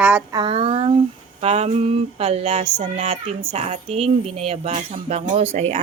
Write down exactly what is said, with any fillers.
At ang pampalasa natin sa ating binayabasang bangos ay